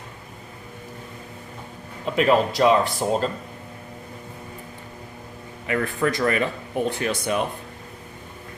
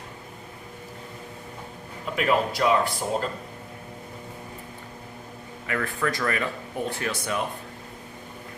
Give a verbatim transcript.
a big old jar of sorghum, a refrigerator all to yourself,